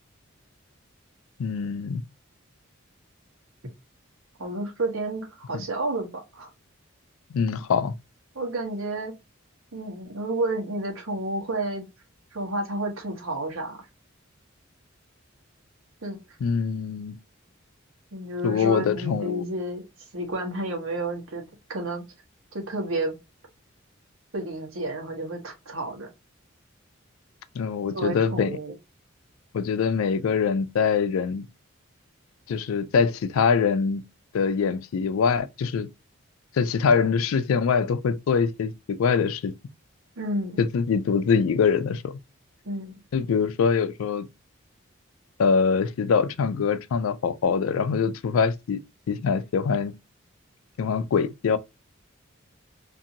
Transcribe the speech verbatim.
嗯，好，我们说点好笑的吧。嗯，好。我感觉，嗯，如果你的宠物会说话，它会吐槽啥？就嗯，你比如如果我的说你的一宠物，些习惯，它有没有就可能就特别不理解，然后就会吐槽的。嗯，我觉作为得每，宠物，我觉得每个人在人，就是在其他人的眼皮外，就是在其他人的视线外，都会做一些奇怪的事情，嗯就自己独自一个人的时候。嗯就比如说有时候，呃，洗澡唱歌唱的好好的，然后就突发奇奇想喜欢喜欢鬼叫。